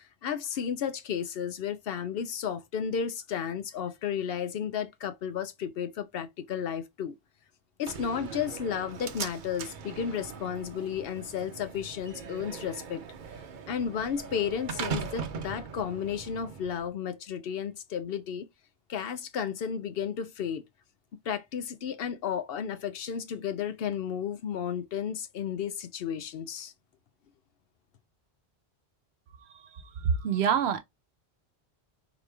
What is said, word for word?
I've seen such cases where families soften their stance after realizing that couple was prepared for practical life too. It's not just love that matters. Begin responsibly and self-sufficiency earns respect. And once parents sense that that combination of love, maturity, and stability, caste concern begin to fade. Practicity and awe and affections together can move mountains in these situations. Yeah,